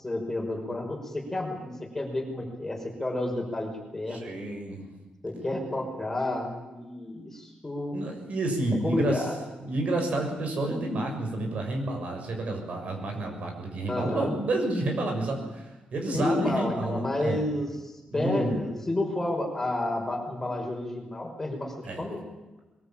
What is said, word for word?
Você tem a dor coração. Você quer, você quer ver como é que é, você quer olhar os detalhes de perto, Sim. você quer tocar, e isso E é assim, engra... complicado. e engraçado que o pessoal já tem máquinas também para reembalar. Você pega as, as máquinas vácuo que reembalam, Aham. mesmo de reembalar, mesmo, sabe? Eles abrem e Embala, cara, reembalam. É, mas no, per- se não for a, a ba- embalagem original, perde bastante valor. é.